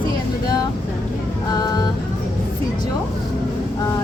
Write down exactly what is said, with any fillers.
ചെയ്യുന്നത് സിജോ